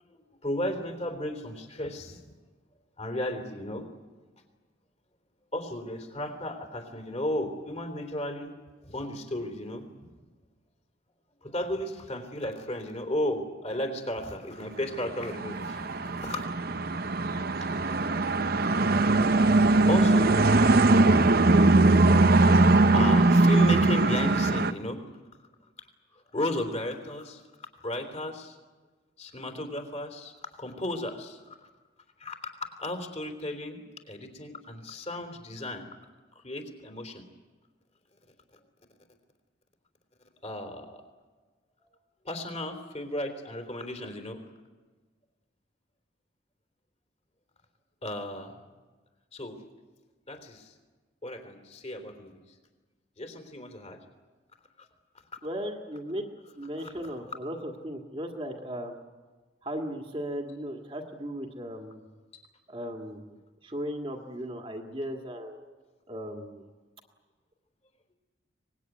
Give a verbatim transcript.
provides mental breaks from stress and reality, you know. Also, there's character attachment. You know, oh, humans naturally bond with stories. You know, protagonists can feel like friends. You know, oh, I like this character. It's my best character in the movie. Also, uh, filmmaking behind the scene. You know, roles of directors, writers, cinematographers, composers, how storytelling, editing, and sound design create emotion. Uh, Personal favorites and recommendations. You know, uh, so that is what I can say about movies. Is there something you want to add? Well, you made mention of a lot of things, just like uh, how you said, you know, it has to do with um, um, showing up, you know, ideas and um,